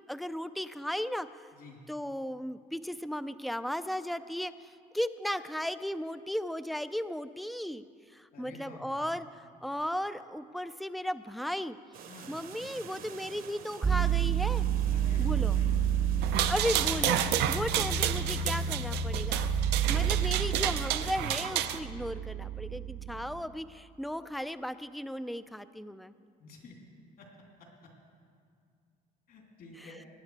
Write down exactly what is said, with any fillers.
अगर रोटी खाई ना जी। तो पीछे से मम्मी की आवाज़ आ जाती है, कितना खाएगी मोटी हो जाएगी मोटी। अरे मतलब बाप रे! और और ऊपर से मेरा भाई, मम्मी वो तो मेरी भी तो खा गई है। बोलो, अभी बोलो, वो टाइम पे मुझे क्या करना पड़ेगा? मतलब मेरी जो हंगर है उसको इग्नोर करना पड़ेगा कि जाओ अभी नौ खा ले, बाकी की नौ नहीं खाती हूँ मैं। जी। ठीक है।